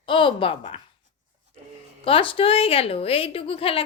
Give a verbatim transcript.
ও বাবা, কষ্ট হয়ে গেল এইটুকু খেলা